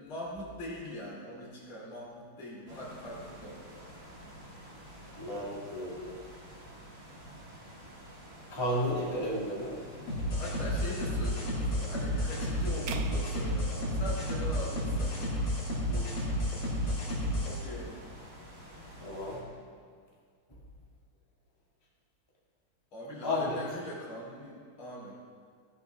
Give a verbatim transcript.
Mahmut değil yani, onu çıkar. Mahmut değil. Hadi hadi. Mahmut. Kanuni görevinde mi? Hatta şey de söyleyeyim. Hani kaçıncı olduğunu da söylüyorum. Sadece de lazım. Okey. Tamam. Abi lanet.